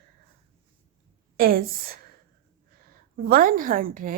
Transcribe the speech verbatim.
is one hundred